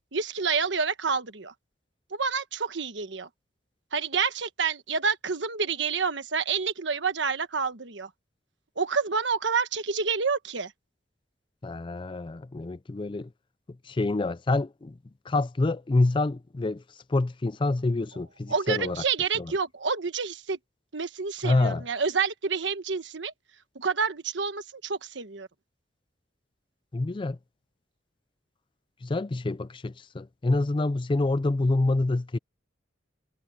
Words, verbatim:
yüz kiloyu alıyor ve kaldırıyor. Bu bana çok iyi geliyor. Hani gerçekten ya da kızım biri geliyor mesela elli kiloyu bacağıyla kaldırıyor. O kız bana o kadar çekici geliyor ki. Ha, demek ki böyle şeyin de var. Sen kaslı insan ve sportif insan seviyorsun O fiziksel olarak görüntüye güçlü gerek olan. yok. O gücü hissetmesini seviyorum. Ha, Yani özellikle bir hemcinsimin bu kadar güçlü olmasını çok seviyorum. güzel. Güzel bir şey bakış açısı. En azından bu seni orada bulunmanı da te-